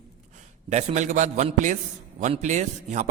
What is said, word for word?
decimal के बाद one place one place यहाँ पर